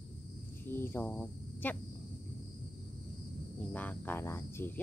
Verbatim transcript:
しろちゃん、今から授業。